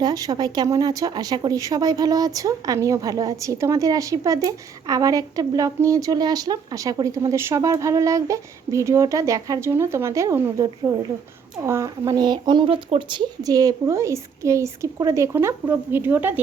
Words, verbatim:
সবাই কেমন আছো? আশা করি সবাই ভালো আছো, আমিও ভালো আছি। তোমাদের আশীর্বাদে আবার একটা ব্লগ নিয়ে চলে আসলাম। আশা করি তোমাদের সবার ভালো লাগবে। ভিডিওটা দেখার জন্য তোমাদের অনুরোধ রইল, মানে অনুরোধ করছি যে পুরো স্কিপ করে দেখো না, পুরো ভিডিওটা